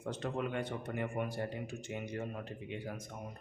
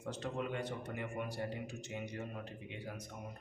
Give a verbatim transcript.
First of all guys, open your phone setting to change your notification sound.